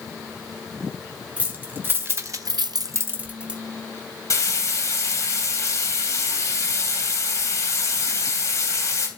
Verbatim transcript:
(no speech)